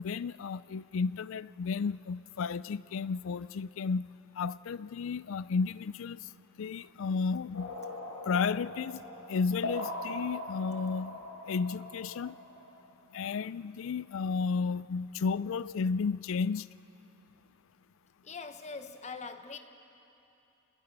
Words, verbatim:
when uh, i- internet when five G came, four G came, after the uh, individuals, the uh, priorities as well as the uh, education and the uh, job roles has been changed. Yes, yes, I'll agree.